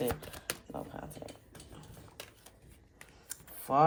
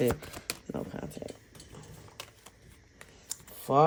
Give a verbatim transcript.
six, no contact.